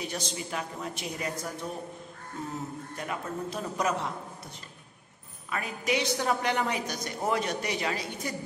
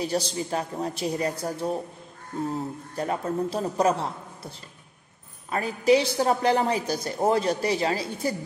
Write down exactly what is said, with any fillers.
तेजस्विता किंवा चेहऱ्याचा जो त्याला आपण म्हणतो ना प्रभा तसं. आणि तेज तर आपल्याला माहीतच आहे, ओज तेज. आणि इथे